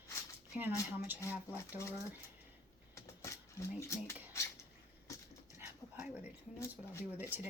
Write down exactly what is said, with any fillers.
depending on how much I have left over, I might make an apple pie with it. Who knows what I'll do with it today.